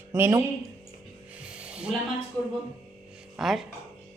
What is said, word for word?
menu ভোলা মাছ করব আর